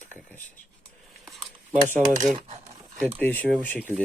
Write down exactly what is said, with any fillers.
Arkadaşlar. Maşallah petleşimi bu şekilde.